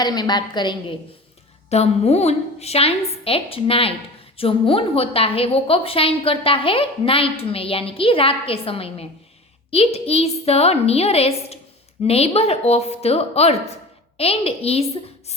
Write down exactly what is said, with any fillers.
बारे में बात करेंगे। The moon shines at night. जो मून होता है वो कब शाइन करता है? नाइट में, यानी कि रात के समय में। It is the nearest neighbour of the earth and is